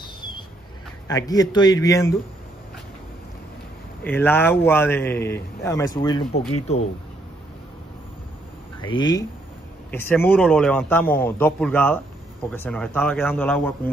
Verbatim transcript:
Aquí estoy hirviendo el agua de... Déjame subirle un poquito. Ahí. Ese muro lo levantamos dos pulgadas porque se nos estaba quedando el agua acumulada.